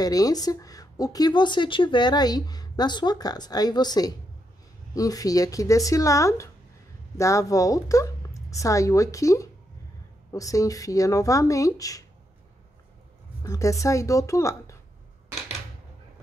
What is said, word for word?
referência, o que você tiver aí na sua casa. Aí, você enfia aqui desse lado, dá a volta, saiu aqui, você enfia novamente, até sair do outro lado.